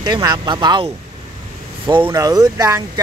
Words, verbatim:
cái mặt bà bầu phụ nữ đang